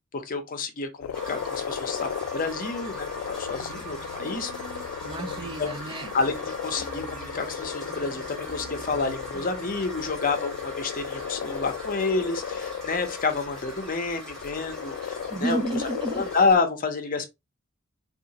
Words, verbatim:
porque eu conseguia comunicar com as pessoas que estavam no Brasil, né, sozinho, em outro país. Imagina, então, né? Além de conseguir comunicar com as pessoas do Brasil, também conseguia falar ali com meus amigos, jogava uma besteirinha no celular com eles, né? Ficava mandando meme, vendo, né, o que os amigos mandavam, fazia ligação